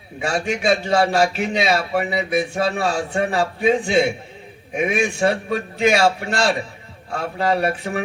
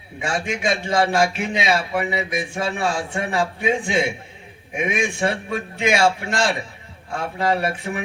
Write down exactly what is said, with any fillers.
ગાદી ગદલા નાખીને આપણને બેસવાનું આસન આપ્યું છે એવી સદબુદ્ધિ આપનાર આપણા લક્ષ્મણ